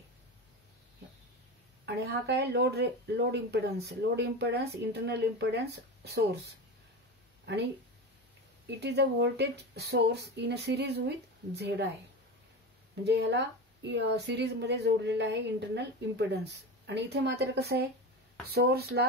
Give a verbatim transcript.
आणि हा काय load load impedance load impedance internal impedance source आणि it is a voltage source in a series with Z आहे म्हणजे ह्याला सिरीज मध्ये जोडलेला आहे इंटरनल इम्पेडन्स आणि इथे मात्र कसं आहे सोर्सला